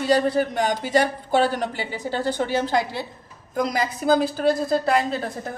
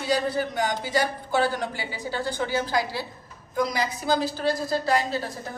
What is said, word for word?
preservation preserve করার জন্য প্লেটে, সেটা হচ্ছে সোডিয়াম সাইট্রেট এবং ম্যাক্সিমাম স্টোরেজ হচ্ছে টাইম যেটা সেটা